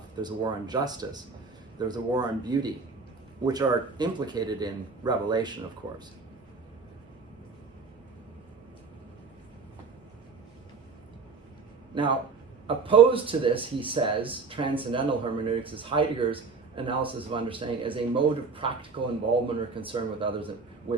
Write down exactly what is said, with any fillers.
there's a war on justice, there's a war on beauty, which are implicated in Revelation, of course. Now, opposed to this, he says, transcendental hermeneutics is Heidegger's analysis of understanding as a mode of practical involvement or concern with others, with